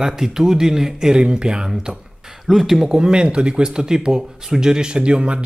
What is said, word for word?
Latitudine e rimpianto. L'ultimo commento di questo tipo suggerisce di omaggiare